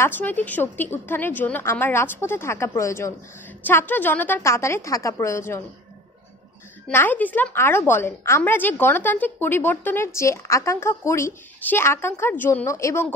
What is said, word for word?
রাজনৈতিক শক্তি উত্থানের জন্য আমার রাজপথে থাকা প্রয়োজন, ছাত্র জনতার কাতারে থাকা প্রয়োজন। নাহিদ ইসলাম আরও বলেন, আমরা যে গণতান্ত্রিক পরিবর্তনের যে আকাঙ্ক্ষা করি সে আকাঙ্ক্ষার জন্য এবং